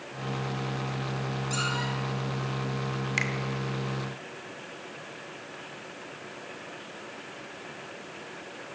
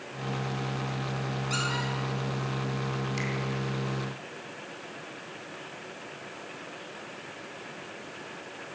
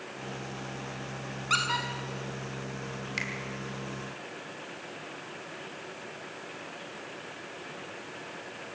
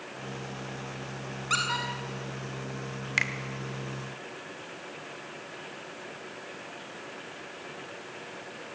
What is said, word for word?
(no speech)